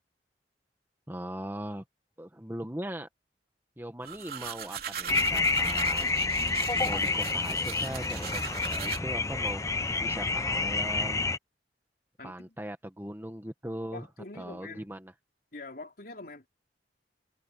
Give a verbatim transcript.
Oh, sebelumnya Yoma nih mau apa nih? Apa mau di kota aja kah? Cari tempat gitu apa mau wisata alam, Nanti pantai atau gunung gitu waktunya atau lumayan, gimana? ya waktunya lumayan